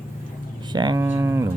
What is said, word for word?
Sang